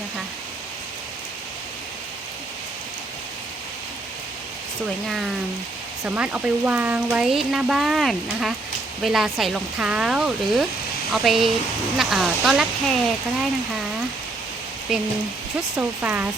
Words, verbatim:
นะคะสวยงามสามารถเอาไปวางไว้หน้าบ้านนะคะเวลาใส่รองเท้าหรือเอาไปต้อนรับแขกก็ได้นะคะเป็นชุดโซฟา